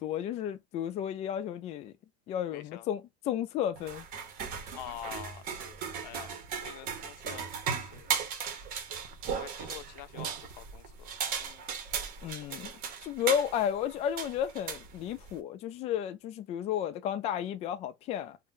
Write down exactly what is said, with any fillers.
多，就是比如说要求你要有什么综综测分啊，对，哎呀，这个综测，对，我听说其他学校是考综测，嗯，就比如哎，我而且我觉得很离谱，就是就是比如说我的刚大一比较好骗。